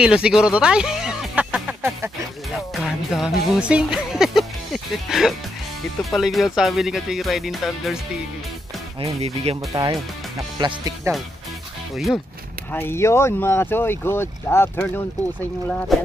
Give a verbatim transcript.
Kilo siguro to tayo. Ang dami busing. Ito pala yung sabi ni Kating Riding Thunders T V. Ayun, bibigyan pa tayo. Naka-plastic daw. O yun. Ayun mga kachoy, good afternoon po sa inyo lahat.